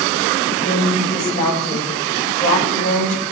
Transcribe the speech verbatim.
Then we dismounted, walked along